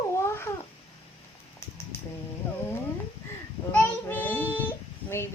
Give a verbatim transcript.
Wow. Open. Open. Maybe. Maybe.